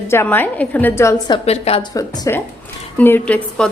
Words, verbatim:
জামাই, এখানে জলছাপের কাজ হচ্ছে নিউট্রেক্স